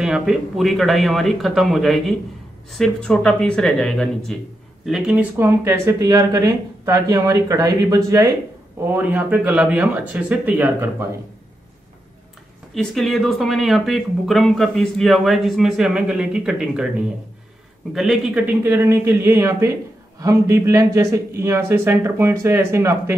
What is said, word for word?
यहाँ पे पूरी कढ़ाई हमारी खत्म हो जाएगी, सिर्फ छोटा पीस रह जाएगा नीचे। लेकिन इसको हम कैसे तैयार करें ताकि हमारी कढ़ाई भी बच जाए और यहाँ पे गला भी हम अच्छे से तैयार कर पाए। इसके लिए दोस्तों मैंने यहाँ पे एक बुकरम का पीस लिया हुआ है जिसमें से हमें गले की कटिंग करनी है। गले की कटिंग करने के लिए यहाँ पे हम डीप लेंथ जैसे यहाँ से सेंटर पॉइंट से ऐसे नापते हैं।